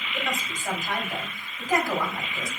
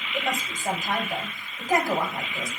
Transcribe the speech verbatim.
It must be some time then. It can't go on like this.